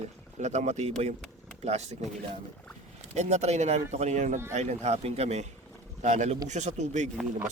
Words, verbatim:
Halatang matibay yung plastic na ginamit. And na-try na namin to kanina nung nag-island hopping kami. Na nalubog siya sa tubig, hindi lumas.